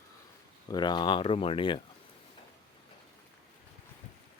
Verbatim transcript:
ഒരാറ് മണിയാണ്.